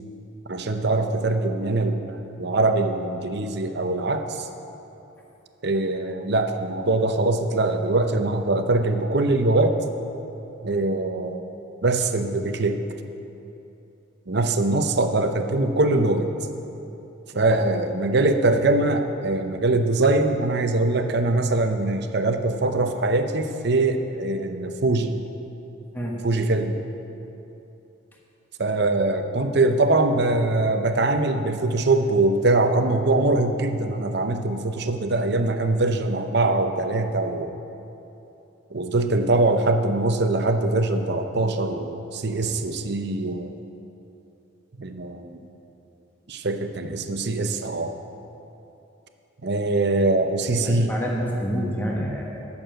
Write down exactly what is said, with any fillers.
عشان تعرف تترجم من العربي للانجليزي او العكس. إيه لا الموضوع ده خلاص اتلغى دلوقتي، انا اقدر اترجم بكل اللغات إيه بس بكليك، نفس النص اقدر اترجمه بكل اللغات. فمجال الترجمه إيه مجال الديزاين، انا عايز اقول لك انا مثلا اشتغلت في فتره في حياتي في إيه فوجي فوجي فيلم، فكنت طبعا بتعامل بالفوتوشوب وبتاع، وكان موضوع مرهق جدا. انا اتعاملت بالفوتوشوب ده ايامنا كان فيرجن أربعة وثلاثة و... وفضلت متابعه لحد ما وصل لحد فيرجن تلتاشر سي اس وسي و... مش فاكر كان اسمه سي اس اه وسي سي معناه يعني